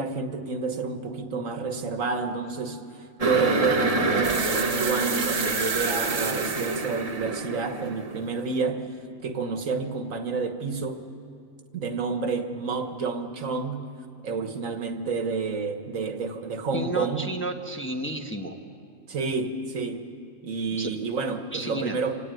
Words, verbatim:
la gente tiende a ser un poquito más reservada, entonces yo recuerdo cuando llegué a la residencia de universidad en el primer día que conocí a mi compañera de piso de nombre Mok Jong Chong, originalmente de, de, de, de Hong chino, Kong. Chino chinísimo. Sí, sí. Y, sí. y bueno, pues lo primero...